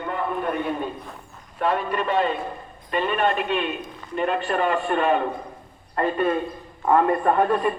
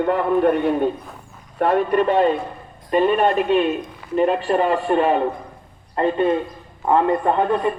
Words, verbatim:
వివాహం జరిగింది. సావిత్రిబాయి పెళ్లినాటికి నిరక్షరాస్యురాలు. అయితే ఆమె సహజ